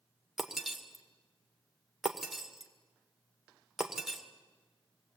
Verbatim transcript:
(no speech)